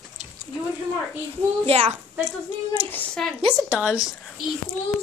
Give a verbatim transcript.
You and him are equals? Yeah. That doesn't even make sense. Yes, it does. Equals?